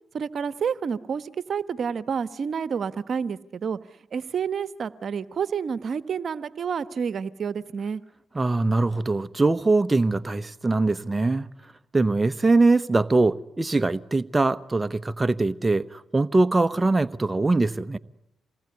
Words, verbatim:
それから政府の公式サイトであれば信頼度が高いんですけど、 エスエヌエス だったり個人の体験談だけは注意が必要ですね。ああ、なるほど。情報源が大切なんですね。でも エスエヌエス だと医師が言っていたとだけ書かれていて、本当かわからないことが多いんですよね。